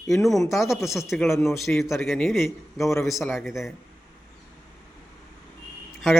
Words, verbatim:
ಇನ್ನು ಮುಂತಾದ ಪ್ರಶಸ್ತಿಗಳನ್ನು ಶ್ರೀಯುತರಿಗೆ ನೀಡಿ ಗೌರವಿಸಲಾಗಿದೆ.